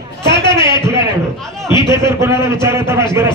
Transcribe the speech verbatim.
चालतं नाही या ठिकाणी. इथे जर कोणाला विचारत भाषेर